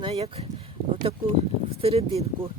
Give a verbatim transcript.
як отаку серединку